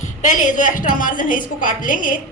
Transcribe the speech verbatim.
पहले जो extra margin है इसको काट लेंगे।